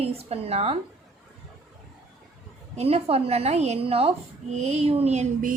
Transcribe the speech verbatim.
Use பண்ணலாம். என்ன ஃபார்முலானா n of a union b